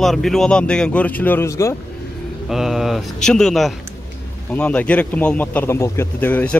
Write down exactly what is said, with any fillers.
Bilip alam деген көрүүчүлөрүбүзгө чындыгында мынандай керектүү маалыматтардан болуп кетти деп